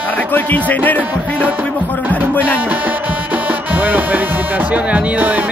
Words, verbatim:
Arrancó el quince de enero y por fin hoy pudimos coronar un buen año. Bueno, felicitaciones, han ido de